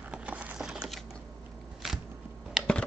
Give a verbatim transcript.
(no speech)